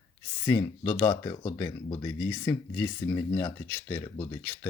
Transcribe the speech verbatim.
сім додати один буде вісім, вісім відняти чотири буде чотири.